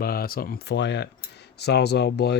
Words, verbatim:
Buy something flat, Sawzall blade.